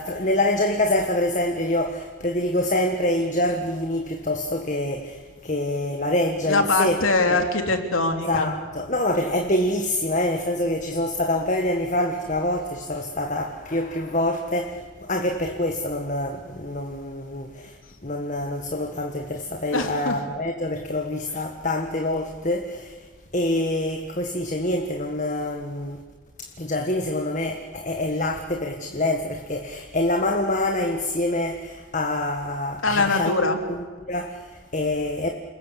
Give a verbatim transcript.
Nella Reggia di Caserta, per esempio, io prediligo sempre i giardini piuttosto che, che la reggia. La parte sé. architettonica. Esatto. No, ma è bellissima, eh, nel senso che ci sono stata un paio di anni fa, l'ultima volta, ci sono stata più e più volte, anche per questo non, non, non, non sono tanto interessata alla reggia, perché l'ho vista tante volte e così, cioè niente, non... I giardini secondo me è, è l'arte per eccellenza, perché è la mano umana insieme a, alla natura, natura e,